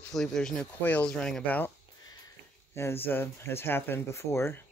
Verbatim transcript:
Hopefully there's no quails running about, as uh, has happened before.